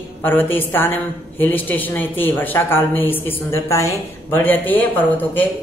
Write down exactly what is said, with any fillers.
पर्वतीय स्थान hill station है, वर्षा काल में इसकी सुंदरता है बढ़ जाती है। पर्वतों के